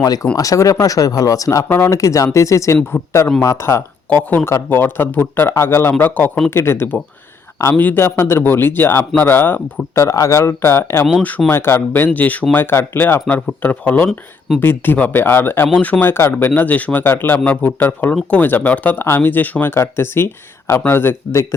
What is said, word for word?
আসসালামু আলাইকুম, আশা করি আপনারা সবাই ভালো আছেন। আপনারা অনেকেই জানতে চেয়েছেন ভুট্টার মাথা কখন কাটবো, অর্থাৎ ভুট্টার আগাল আমরা কখন কেটে দেব। আমি যদি আপনাদের বলি যে আপনারা ভুট্টার আগালটা এমন সময় কাটবেন যে সময় কাটলে আপনার ভুট্টার ফলন বৃদ্ধি পাবে, আর এমন সময় কাটবেন না যে সময় কাটলে আপনার ভুট্টার ফলন কমে যাবে। অর্থাৎ আমি যে সময় কাটতেছি আপনারা দেখতে